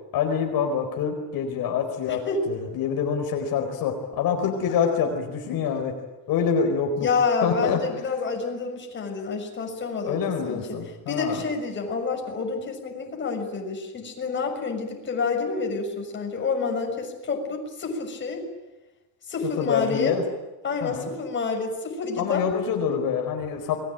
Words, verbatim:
Ali Baba kırk gece aç yattı diye bir de bunun şey şarkısı var. Adam kırk gece aç yatmış düşün yani. Öyle bir yokluk. Ya bence biraz acındırmış kendini. Ajitasyon var Öyle orada mi sanki. diyorsun? Bir de bir Ha. şey diyeceğim. Allah aşkına odun kesmek ne kadar güzel iş. Hiç ne, ne yapıyorsun? Gidip de vergi mi veriyorsun sanki? Ormandan kesip toplayıp sıfır şey. Sıfır Sıfır maliyet. vergiye. Aynen Aha. sıfır maliyet, sıfır Ama gider. yorucudur be. Hani sat